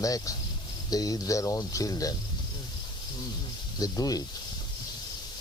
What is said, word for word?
Next, they eat their own children. Mm-hmm. They do it.